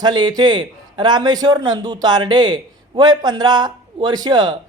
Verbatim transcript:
स्थल येथे रामेश्वर नंदू तारडे वय पंधरा वर्ष